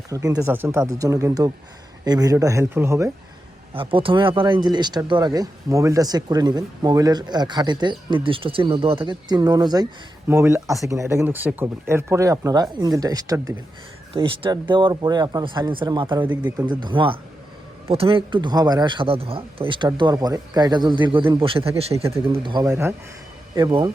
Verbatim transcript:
কিনতে চাচ্ছেন তাদের জন্য কিন্তু এই ভিডিওটা হেল্পফুল হবে। প্রথমে আপনারা ইঞ্জিন স্টার্ট দেওয়ার আগে মোবিলটা চেক করে নেবেন। মোবিলের খাঁটিতে নির্দিষ্ট চিহ্ন দেওয়া থাকে, চিহ্ন অনুযায়ী মোবিল আছে কিনা এটা কিন্তু চেক করবেন। এরপরে আপনারা ইঞ্জিনটা স্টার্ট দেবেন। তো স্টার্ট দেওয়ার পরে আপনারা সাইলেন্সারের মাথার ওই দিক দেখবেন যে ধোঁয়া, প্রথমে একটু ধোঁয়া বাইরে হয়, সাদা ধোঁয়া। তো স্টার্ট দেওয়ার পরে গাড়িটা যদি দীর্ঘদিন বসে থাকে সেই ক্ষেত্রে কিন্তু ধোঁয়া বাইরে হয়। এবং